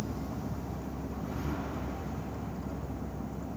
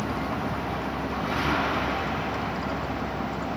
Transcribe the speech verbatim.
(no speech)